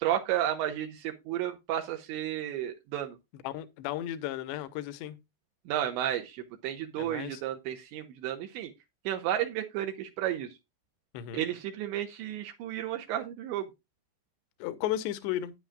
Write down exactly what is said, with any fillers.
troca a magia de ser cura, passa a ser dano. Dá um, dá um de dano, né? Uma coisa assim. Não, é mais. Tipo, tem de dois é de dano, tem cinco de dano. Enfim, tinha várias mecânicas pra isso. Uhum. Eles simplesmente excluíram as cartas do jogo. Como assim excluíram?